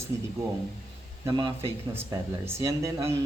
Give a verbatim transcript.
ni Digong na mga fake news peddlers. Yan din ang